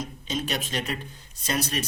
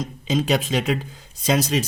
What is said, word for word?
encapsulated sensory